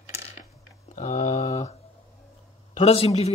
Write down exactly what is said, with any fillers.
थोड़ा सिंप्लीफिकेशन